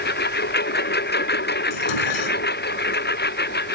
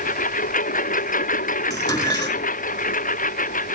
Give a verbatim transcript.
(no speech)